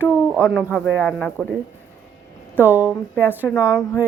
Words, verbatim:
একটু অন্যভাবে রান্না করি। তো পেঁয়াজটা নরম হয়ে